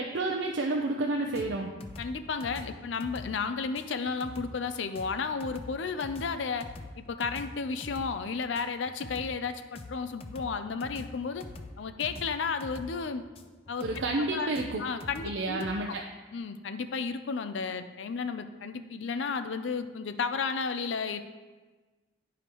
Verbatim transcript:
பெற்றோருமே செல்லம் கொடுக்க தானே செய்கிறோம். கண்டிப்பாங்க. இப்போ நம்ம நாங்களுமே செல்லம்லாம் கொடுக்க தான் செய்வோம். ஆனால் ஒரு பொருள் வந்து அதை இப்போ கரண்ட்டு விஷயம் இல்லை வேறு ஏதாச்சும் கையில் ஏதாச்சும் பட்டுரும் சுட்டுரும் அந்த மாதிரி இருக்கும்போது அவங்க கேட்கலன்னா அது வந்து ஒரு கண்டிப்பாக இருக்கும் இல்லையா நம்மகிட்ட. ம் கண்டிப்பாக இருக்கணும். அந்த டைமில் நம்மளுக்கு கண்டிப்பு இல்லைன்னா அது வந்து கொஞ்சம் தவறான வழியில்